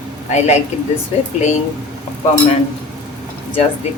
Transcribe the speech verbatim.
I like it this way, plain appam and just the